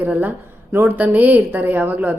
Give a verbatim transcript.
ಇರಲ್ಲ, ನೋಡ್ತಾನೇ ಇರ್ತಾರೆ ಯಾವಾಗ್ಲೂ.